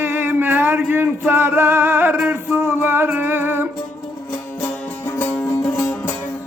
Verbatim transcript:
Her gün sararır sularım